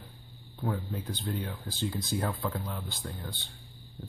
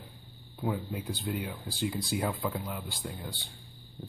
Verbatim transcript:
I want to make this video so you can see how fucking loud this thing is.